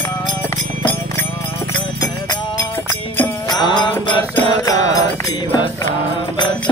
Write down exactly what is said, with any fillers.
साम्ब सदा शिव साम्ब